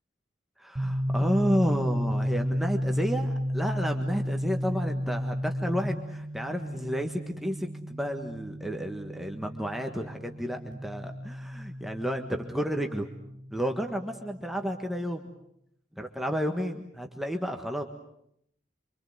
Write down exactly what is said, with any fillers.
اه، هي من ناحيه اذيه، لا لا، من ناحيه اذيه طبعا انت هتدخل واحد. انت عارف زي سكه ايه، سكه بقى ال- ال- ال- الممنوعات والحاجات دي، لا انت يعني لو انت بتجر رجله، لو جرب مثلا تلعبها كده يوم، جرب تلعبها يومين هتلاقيه بقى خلاص.